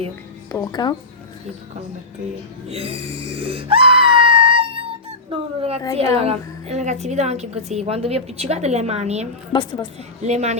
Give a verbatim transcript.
io. Poca. Sì, poca lo metto io. No, ragazzi, raga. Ragazzi, vi do anche così. Quando vi appiccicate le mani. Basta, basta. Le mani